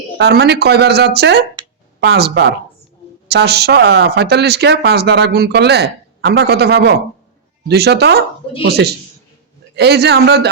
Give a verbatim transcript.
তার মানে কয়বার যাচ্ছে? পাঁচবার। চারশো পঁয়তাল্লিশ কে পাঁচ দ্বারা গুণ করলে আমরা কত পাবো? দুইশত পঁচিশ। এই যে আমরা